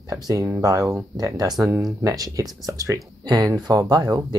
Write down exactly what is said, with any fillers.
pepsin bile that doesn't match its substrate. And for bile, they